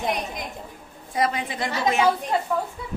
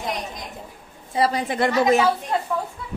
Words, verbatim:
चला आपण यांचा घर बघूया.